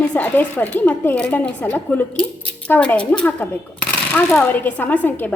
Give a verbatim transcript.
ಅದೇ ಸ್ಪರ್ಧಿ ಮತ್ತೆ ಎರಡನೇ ಸಲ ಕುಲುಕಿ ಕವಡೆಯನ್ನು ಹಾಕಬೇಕು. ಆಗ ಅವರಿಗೆ ಸಮ ಸಂಖ್ಯೆ